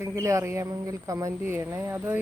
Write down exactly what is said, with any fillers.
എങ്കിലും അറിയാമെങ്കിൽ കമൻറ്റ് ചെയ്യണേ. അതോ